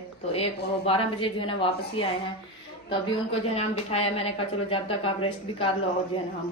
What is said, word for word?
तो एक बारह बजे जो है ना वापस ही आए हैं, तो अभी उनको जो है हम बिठाया, मैंने कहा चलो जब तक आप रेस्ट भी कर लो और जो है ना हम